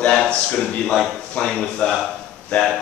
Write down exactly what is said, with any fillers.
That's going to be like playing with uh, that